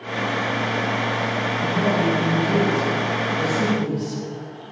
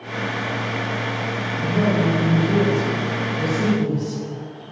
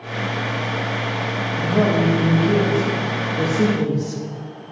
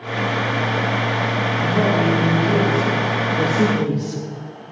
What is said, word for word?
Ronnie and Kit, the sequels.